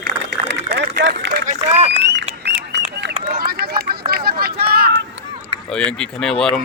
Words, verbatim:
So yang ikannya warung